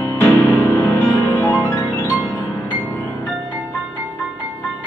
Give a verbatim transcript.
(no speech)